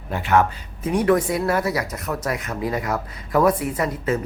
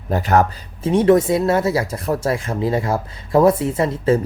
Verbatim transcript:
นะครับทีนี้โดยเซนส์นะถ้าอยากจะเข้าใจคำนี้นะครับคำว่าซีซั่นที่เติม